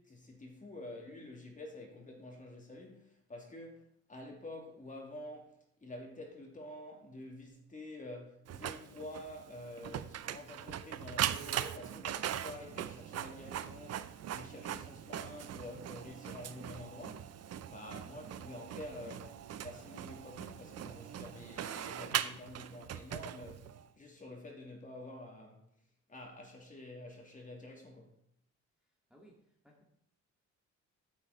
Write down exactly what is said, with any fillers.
C'était fou, euh, lui, le G P S avait complètement changé sa vie parce que à l'époque où avant, il avait peut-être le temps de visiter euh, deux, trois euh, différentes entreprises dans la ville, de chercher la direction, de chercher son chemin pour euh, réussir à aller au même endroit. Bah, moi, je pouvais en faire euh, facilement parce que j'avais euh, juste sur le fait de ne pas avoir à, à, à, chercher, à chercher la direction, quoi. Ah oui.